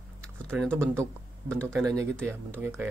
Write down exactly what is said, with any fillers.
footprint itu bentuk bentuk tendanya gitu ya, bentuknya kayak